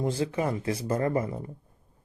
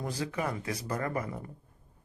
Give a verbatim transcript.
музиканти з барабанами.